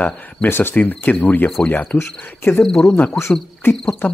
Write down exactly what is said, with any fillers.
μέσα στην καινούργια φωλιά τους και δεν μπορούν να ακούσουν τίποτα